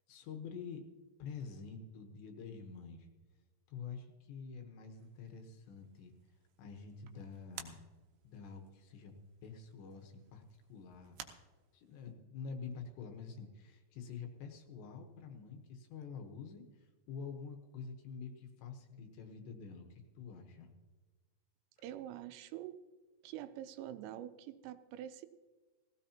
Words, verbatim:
Sobre presente do Dia das Mães, tu acha que é mais interessante a gente dar, dar algo que seja pessoal, assim, particular? Não é bem particular, mas assim, que seja pessoal para a mãe, que só ela use, ou alguma coisa que meio que facilite a vida dela? O que que tu acha? Eu acho que a pessoa dá o que está